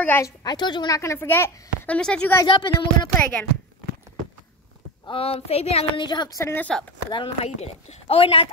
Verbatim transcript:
Guys, I told you we're not gonna forget. Let me set you guys up and then we're gonna play again. Um, Fabian, I'm gonna need your help setting this up because I don't know how you did it. Oh wait, not.